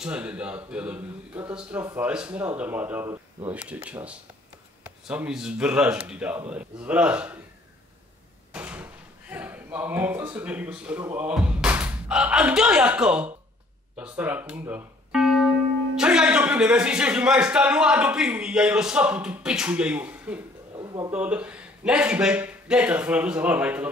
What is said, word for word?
Co nedá televizi? Katastrofa, Esmeralda má dávat. No ještě čas. Sami z vraždy dáme. Z vraždy? Mámo, zase mě někdo sledoval. A, a kdo jako? Ta stará kunda. Čak já jí dopiju, nevěříš, že v máš stanu a dopiju jí, já jí rozšlapu, tu piču jeju. Já už mám toho do... Nechybej, kde je telefon, já jdu zavolám majitele.